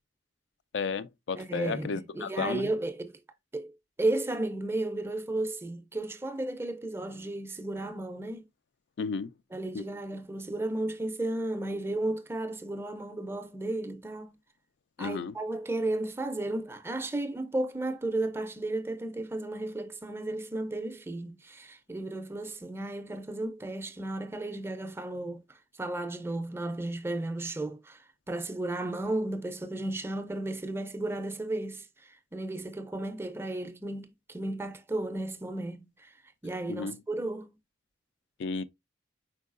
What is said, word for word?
É, boto fé, a crise do E casal, aí, né? eu, e- e- esse amigo meu virou e falou assim, que eu te contei daquele episódio de segurar a mão, né? Uhum. Da Lady Gaga, ela falou, segura a mão de quem você ama. Aí veio um outro cara, segurou a mão do bofe dele e tal. Aí Uhum. tava querendo fazer. um- Achei um pouco imaturo da parte dele, até tentei fazer uma reflexão, mas ele se manteve firme. Ele virou e falou assim: Ah, eu quero fazer o teste. Que na hora que a Lady Gaga falou, falar de novo, na hora que a gente vai vendo o show, para segurar a mão da pessoa que a gente ama, eu quero ver se ele vai segurar dessa vez. Tendo em vista que eu comentei para ele que me, que me impactou nesse momento. E aí não Uhum. segurou.